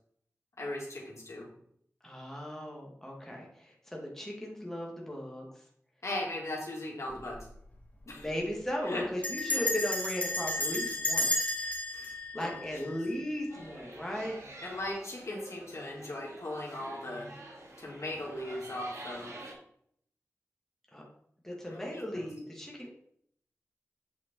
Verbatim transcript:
I raise chickens too. Oh, okay. So the chickens love the bugs. Hey, maybe that's who's eating all the bugs. Maybe so, because you should have been on ran across at least one. Like at least one, right? And my chickens seem to enjoy pulling all the tomato leaves off them. Uh, the tomato leaves, the chicken